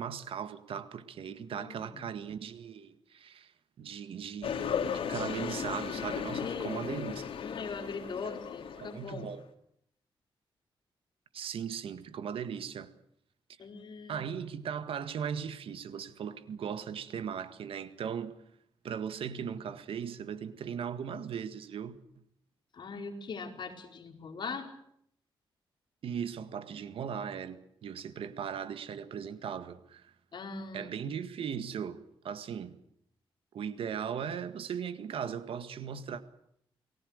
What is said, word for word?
mascavo, tá? Porque aí ele dá aquela carinha de, de, de, de caramelizado, sabe? Nossa, ficou uma delícia. Ai, o agridoce, fica Muito bom. bom. Sim, sim, ficou uma delícia. Hum, Aí que tá a parte mais difícil. Você falou que gosta de temaki, né? Então, pra você que nunca fez, você vai ter que treinar algumas vezes, viu? ai, o que é a parte de enrolar? E isso, a parte de enrolar ele, de você preparar, deixar ele apresentável. É Ah, bem difícil. Assim, o ideal é você vir aqui em casa. Eu posso te mostrar